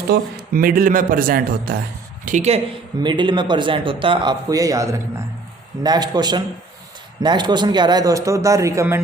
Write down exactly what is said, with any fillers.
तो मिडिल में प्रेजेंट होता है, ठीक है, मिडिल में प्रेजेंट होता है, आपको ये याद रखना है। नेक्स्ट क्वेश्चन नेक्स्ट क्वेश्चन क्या रहा है दोस्तों, द रिकमेंड